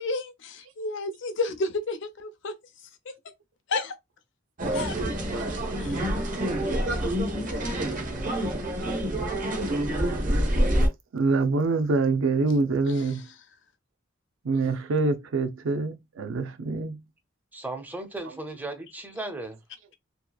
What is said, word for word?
یزید دو دقیقه بازی زبان زرگری بود. الین مخه پته الف می سامسونگ تلفن جدید چی زده؟